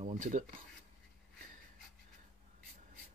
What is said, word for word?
I wanted it.